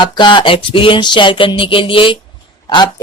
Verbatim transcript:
आपका experience share करने के लिए। आप